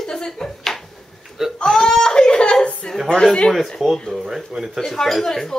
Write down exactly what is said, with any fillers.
Does it? Oh yes! It hardens when it's cold though, right? When it touches the ice cream.